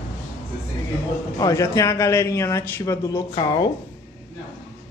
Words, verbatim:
Ó, já tem a galerinha nativa do local.